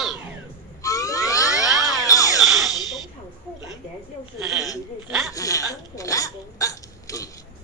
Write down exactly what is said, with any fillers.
工厂空白的六十五日生活劳工。